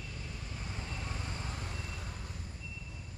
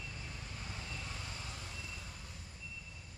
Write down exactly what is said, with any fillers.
(no speech)